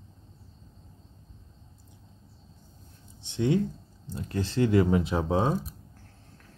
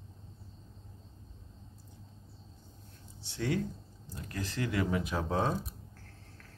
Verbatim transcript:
See, Casey dia mencabar.